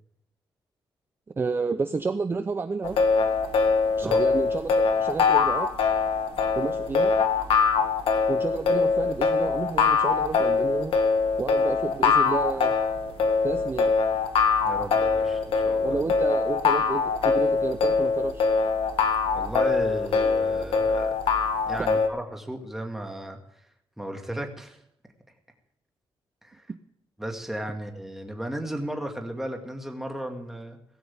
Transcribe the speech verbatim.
آه بس ان شاء الله دلوقتي هو بعملها اهو، يعني ان شاء الله شغال في الاجراءات وماشي فيها، وان شاء الله ربنا يوفقني باذن الله واعملها يعني ان شاء الله على الجميع، واعرف بقى اشوف باذن الله رسمي يعني. يا رب يا باشا ان شاء الله. ولو انت وانت واحد فكرتك يعني بتعرف ولا ما بتعرفش؟ والله يعني بعرف اسوق زي ما ما قلت لك، بس يعني نبقى ننزل مرة، خلي بالك ننزل مرة ن-